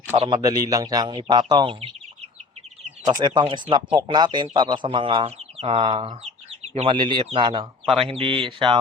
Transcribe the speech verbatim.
para madali lang siyang ipatong. Tapos itong snap hook natin para sa mga uh, yung maliliit na ano, para hindi siya